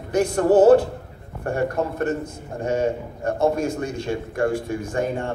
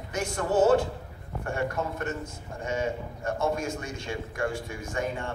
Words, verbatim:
This award for her confidence and her uh, obvious leadership goes to Zainab